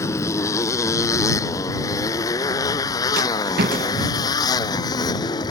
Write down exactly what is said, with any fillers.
(no speech)